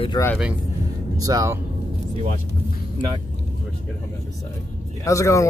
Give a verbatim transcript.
driving. So, so you watch. Not. We're gonna come on this side. Yeah. How's it going?